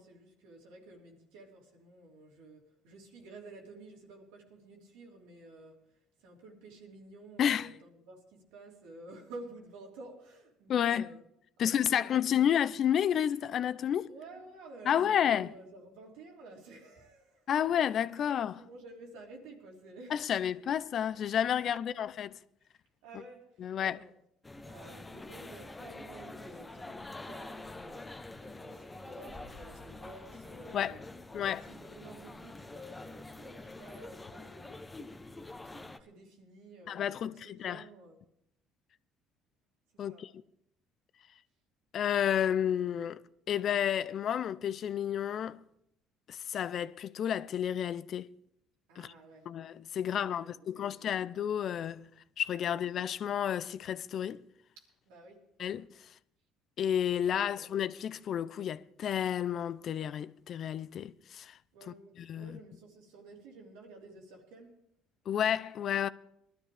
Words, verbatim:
C'est juste que c'est vrai que médical, forcément, je, je suis Grey's Anatomy, je sais pas pourquoi je continue de suivre, mais euh, c'est un peu le péché mignon euh, de voir ce qui se passe euh, au bout de vingt ans. Mais Ouais. euh, Parce que après, ça c'est... continue à filmer Grey's Anatomy? Ouais, ouais, euh, Ah ça fait ouais! euh, genre vingt et un là, c'est... Ah ouais, d'accord. Ils vont jamais s'arrêter, quoi. Ah, je C'est... savais pas ça. J'ai jamais regardé en fait. Ah Donc, ouais? euh, ouais. Non. Ouais. Ouais. Prédéfinis euh, Ah, pas trop de critères. artistiquement. euh, c'est Ok. ça. Euh, et ben, moi, mon péché mignon, ça va être plutôt la télé-réalité. Ah ouais. Euh, c'est grave, hein, parce que quand j'étais ado, euh, je regardais vachement euh, Secret Story, Bah oui. elle. Et là, sur Netflix, pour le coup, il y a tellement de télé- télé-réalité. Ouais, Donc, moi, moi, euh, j'aime- sur, sur Netflix, j'aime bien regarder The Circle. ouais, ouais, ouais.